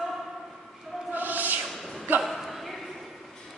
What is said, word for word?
Go.